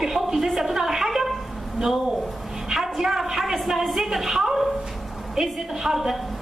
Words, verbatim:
يحط زيت زيتون على حاجه؟ نو no. حد يعرف حاجه اسمها الزيت الحار؟ ايه الزيت الحار ده؟